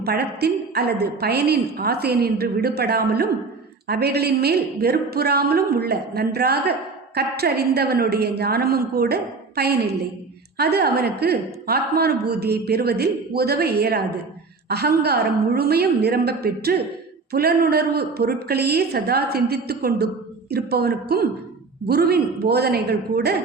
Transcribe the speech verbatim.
பழத்தின் அல்லது பயனின் ஆசை நின்று விடுபடாமலும் அவைகளின் மேல் வெறுப்புறாமலும் உள்ள நன்றாக கற்றறிந்தவனுடைய ஞானமும் கூட பயனில்லை. அது அவனுக்கு ஆத்மானுபூதியை பெறுவதில் உதவ இயலாது. அகங்காரம் முழுமையும் நிரம்ப பெற்று புலனுணர்வு பொருட்களையே சதா சிந்தித்து கொண்டு இருப்பவனுக்கும் குருவின் போதனைகள் கூட